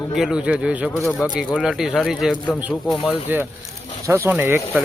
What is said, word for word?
ઉગેલું છે, જોઈ શકો છો. બાકી ક્વોલિટી સારી છે, એકદમ સૂકો માલ છે. છસો ને એકતાલીસ